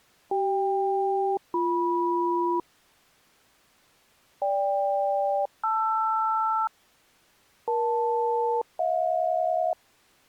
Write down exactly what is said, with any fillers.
(no speech)